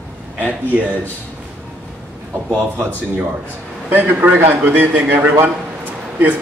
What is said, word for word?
at the edge above Hudson Yards. Thank you, Craig, and good evening, everyone.